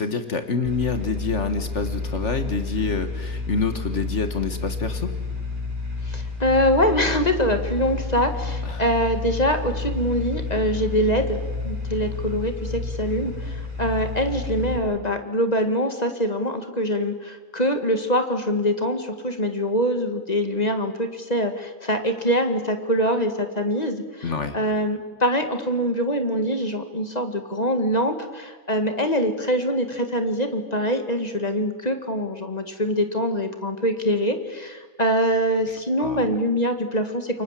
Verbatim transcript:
C'est-à-dire que tu as une lumière dédiée à un espace de travail, dédiée, euh, une autre dédiée à ton espace perso? Heu, ouais, mais en fait, ça va plus loin que ça. Heu, déjà, au-dessus de mon lit, heu, j'ai des L E D, des L E D colorés, tu sais, qui s'allument. Heu, elles, je les mets, heu, bah, globalement, ça, c'est vraiment un truc que j'allume que le soir quand je veux me détendre. Surtout, je mets du rose ou des lumières un peu, tu sais, heu, ça éclaire, mais ça colore et ça tamise. Ouais. Hem, pareil, entre mon bureau et mon lit, j'ai genre une sorte de grande lampe, heu, mais elle, elle est très jaune et très tamisée, donc pareil, elle, je l'allume que quand, genre, en mode, je veux me détendre et pour un peu éclairer. Heu, Je sinon, ma vois. lumière du plafond, c'est quand